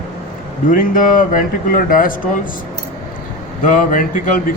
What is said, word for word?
During the ventricular diastoles, the ventricle becomes